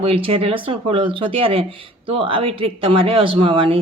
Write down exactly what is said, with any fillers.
boil જ્યારે લસણ follow છો ત્યારે તો આવી ટ્રીક તમારે અજમાવવાની